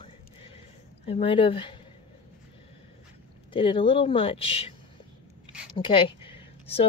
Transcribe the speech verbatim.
I might have did it a little much. Okay, so